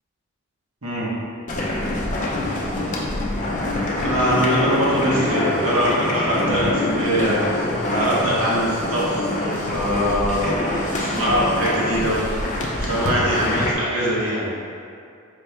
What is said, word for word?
Mm. أنا أنا برضه نفسي يعني أجرب أبدأ أنزل يعني أبدأ أتعلم في الطبخ وأعرف حاجات جديدة، فالواحد يعني محتاج أجازة دي يعني.